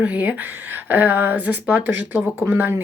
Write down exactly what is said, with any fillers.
За сплату житлово-комунальних